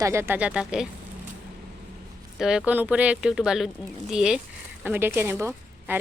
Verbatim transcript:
তাজা তাজা থাকে। তো এখন উপরে একটু একটু বালু দিয়ে আমি ডেকে নেব। আর